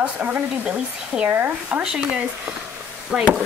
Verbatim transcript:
And we're gonna do Billy's hair. I want to show you guys like